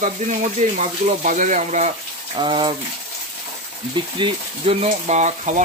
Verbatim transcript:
সাত দিনের মধ্যে এই মাছগুলো বাজারে আমরা বিক্রির জন্য বা খাওয়ার